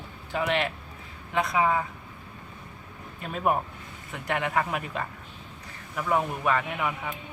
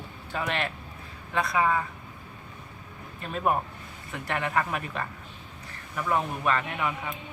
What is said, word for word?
เจ้าแรกราคายังไม่บอกสนใจแล้วทักมาดีกว่ารับรองหวือหวาแน่นอนครับ